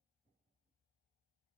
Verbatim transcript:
(no speech)